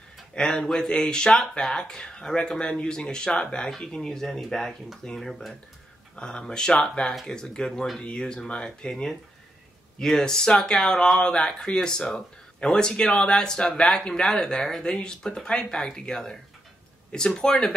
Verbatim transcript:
And with a shop vac, I recommend using a shop vac. You can use any vacuum cleaner, but um, a shop vac is a good one to use in my opinion. You suck out all that creosote. And once you get all that stuff vacuumed out of there, then you just put the pipe back together. It's important to